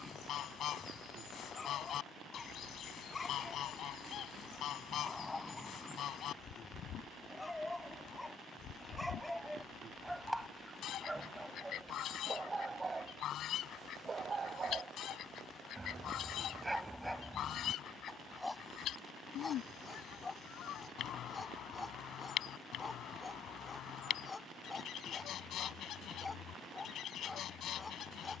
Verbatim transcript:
(no speech)